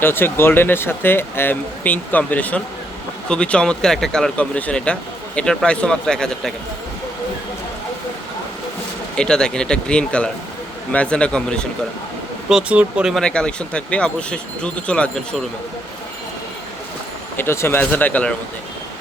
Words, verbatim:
এটা হচ্ছে গোল্ডেনের সাথে পিঙ্ক কম্বিনেশন, খুবই চমৎকার একটা কালার কম্বিনেশন। এটা এটার প্রাইসও মাত্র এক হাজার টাকা। এটা দেখেন, এটা গ্রিন কালার ম্যাজেন্ডা কম্বিনেশন করা, প্রচুর পরিমাণে কালেকশন থাকবে, অবশ্যই দ্রুত চলে আসবেন শোরুমে। এটা হচ্ছে ম্যাজেন্ডা কালারের মধ্যে,